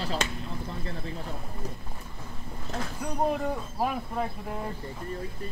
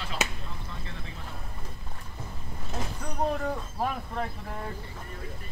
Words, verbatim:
ましょう。カウント関係なくいきましょう。ツーボールワンストライクです。